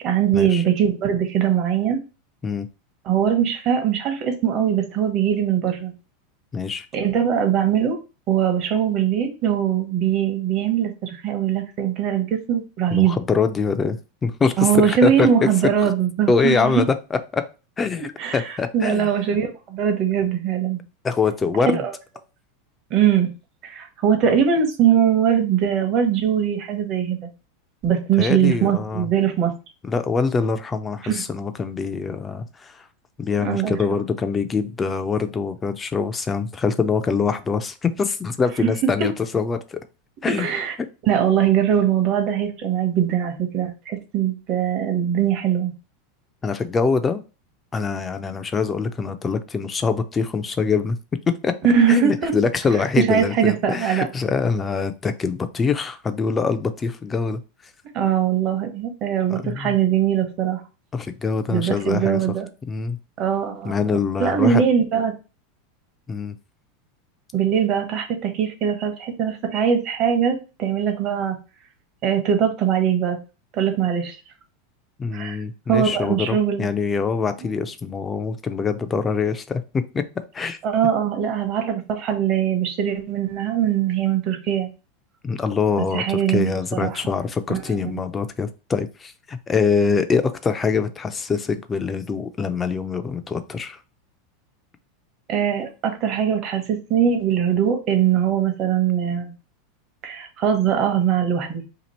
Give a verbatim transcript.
كان عندي ماشي. بيت برد كده معين. مم. هو أنا مش فا... مش عارفة اسمه قوي، بس هو بيجيلي من بره. ماشي. ده بقى بعمله وبشربه بالليل، هو بي... بيعمل استرخاء وريلاكسنج كده للجسم رهيب. المخدرات دي ولا ايه؟ هو شبيه المخدرات هو بالظبط. ايه يا عم ده؟ لا لا، هو شبيه المخدرات بجد فعلا. هو حلو ورد. أوي. امم هو تقريبا اسمه ورد ورد جوري، حاجة زي كده، بس مش اللي في تهيألي مصر، مش آه. زي اللي في مصر. لا، والدي الله يرحمه احس ان هو كان بي آه، بيعمل الله كده يرحمه. برضه، كان بيجيب آه، ورد وبيقعد يشربه، بس يعني تخيلت ان هو كان لوحده بس. بس لا، في ناس تانية بتشرب ورد. لا والله، جرب الموضوع ده هيفرق معاك جدا على فكرة، تحس بالدنيا حلوة. انا في الجو ده، انا يعني انا مش عايز اقول لك انا طلقتي نصها بطيخ ونصها جبنه. دي الاكله مش الوحيده عايز اللي حاجة ساقعة، لا. مش انا تاكل بطيخ، حد يقول لا البطيخ في الجو ده. اه والله. آه، البطيخ حاجة جميلة بصراحة، في الجو ده انا مش بالذات عايز في اي حاجه الجو سخنه. ده. مم. اه مع ان آه. ال- لا الواحد. بالليل بقى، مم. بالليل بقى تحت التكييف كده، فبتحس نفسك عايز حاجة تعمل لك بقى، آه، تطبطب عليك بقى، تقول لك معلش. مم. هو ماشي، بقى هو جرب مشروب ال... يعني، هو بعتيلي اسمه، هو ممكن بجد ادور عليه اشتاق. اه اه لا، هبعت لك الصفحة اللي بشتري منها، من هي من تركيا. بس الله، حاجة جميلة تركيا زراعة شعر، بصراحة. فكرتيني مم. بموضوع كده. طيب، آه، ايه اكتر حاجة بتحسسك بالهدوء لما اليوم يبقى متوتر؟ آه، أكتر حاجة بتحسسني بالهدوء إن هو مثلا، آه، خلاص بقى أقعد مع لوحدي.